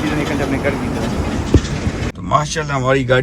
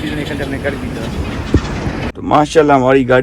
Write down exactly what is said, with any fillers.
निकल हमने कर दी था तो माशाल्लाह हमारी गाड़ी